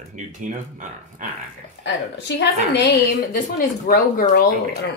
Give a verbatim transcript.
Nude Tina? I don't know. I don't know. I don't know. She has a name. This one is Grow Girl. Okay. I don't